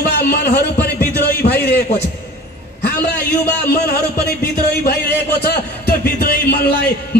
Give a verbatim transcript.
युवा मनहरू पनि विद्रोही भइरहेको छ। हाम्रा युवा मनहरू पनि विद्रोही भइरहेको छ। त्यो विद्रोही मनलाई